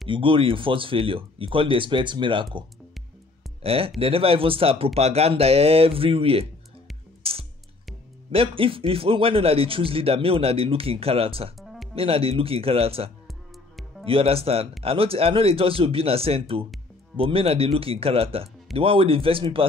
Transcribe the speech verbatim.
you go reinforce failure. You can't expect miracle. Eh? They never even start propaganda everywhere. If if when una dey choose leader, me una dey look in character. Me una dey look in character. You understand? I know I know they told you being a sent to, but me una dey look in character. The one where they invest me pass